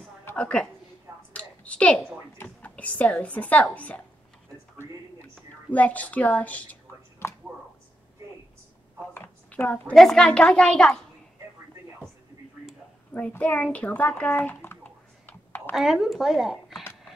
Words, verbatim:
Okay. Still. So, so, so, so. Let's just drop this guy, guy, guy, guy. Right there and kill that guy. I haven't played that.